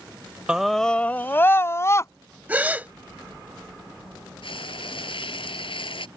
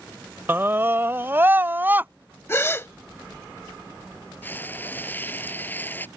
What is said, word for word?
Oh!